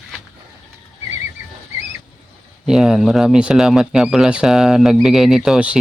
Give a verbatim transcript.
Yan, maraming salamat nga pala sa nagbigay nito, si